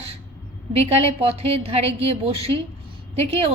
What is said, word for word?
বিকালে পথের ধারে গিয়ে বসি, দেখি